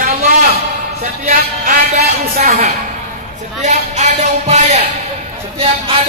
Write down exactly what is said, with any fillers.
Allah, setiap ada usaha, setiap ada upaya, setiap ada